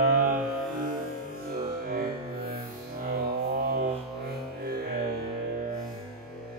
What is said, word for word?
(no speech)